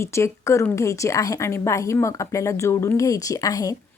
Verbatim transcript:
Check करून घ्यायची आहे आणि बाही मग आपल्याला जोडून घ्यायची आहे।